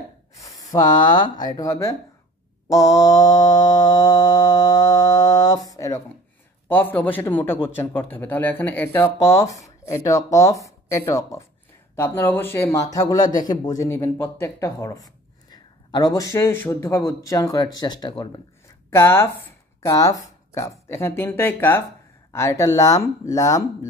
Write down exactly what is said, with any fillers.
ফা আর এটা হবে কফ এরকম কফটা অবশ্যই একটু মোটা উচ্চারণ করতে হবে তাহলে এখানে এটা কফ এটা কফ এটা কফ তো আপনারা অবশ্যই মাথাগুলো দেখে বুঝে নেবেন প্রত্যেকটা হরফ আর অবশ্যই শুদ্ধভাবে উচ্চারণ করার চেষ্টা করবেন কাফ কাফ কাফ এখানে তিনটাই কাফ আর এটা লাম লাম